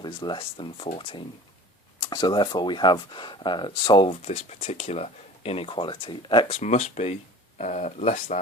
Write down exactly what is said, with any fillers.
is less than fourteen. So therefore we have uh, solved this particular inequality. X must be uh, less than